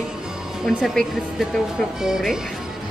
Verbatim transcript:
Unsa pay Cristo procore?